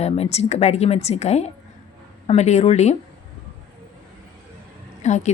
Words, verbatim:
ಮೆಣಸಿನ್ಕಾಯಿ ಬ್ಯಾಡಗಿ ಮೆಣಸಿನ್ಕಾಯಿ ಆಮೇಲೆ ಈರುಳ್ಳಿ ಹಾಕಿ